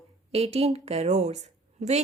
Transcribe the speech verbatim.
eighteen crores, which